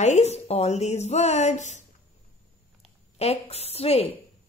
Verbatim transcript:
Memorize all these words. X-ray.